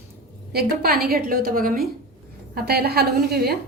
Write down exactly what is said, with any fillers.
एकदम पाणी घेतलं होतं बघा मी. आता याला हलवून घेऊया.